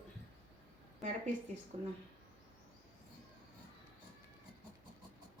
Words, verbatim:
మెడ పీస్ తీసుకుందాం.